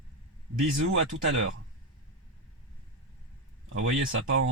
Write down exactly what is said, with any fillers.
Bisous, à tout à l'heure. Vous voyez, ça n'a pas